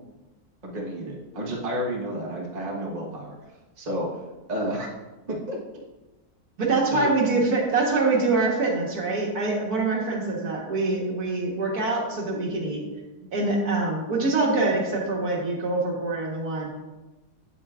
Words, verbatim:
I'm gonna eat it. I'm just, I already know that. I, I have no willpower. So, uh. But that's why we do fit, that's why we do our fitness, right? I, one of my friends says that. We, we work out so that we can eat. And, um, which is all good except for when you go overboard on the one.